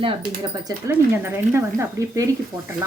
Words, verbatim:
இல்லை அப்படிங்கிற பட்சத்தில் நீங்கள் அந்த ரெண்டை வந்து அப்படியே பெருக்கி போட்டுடலாம்.